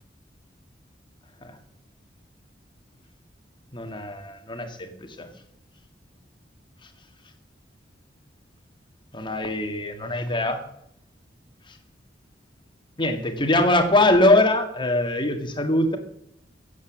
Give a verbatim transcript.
Eh, non è, non è semplice. Non hai, non hai idea? Niente, chiudiamola qua allora. Eh, io ti saluto.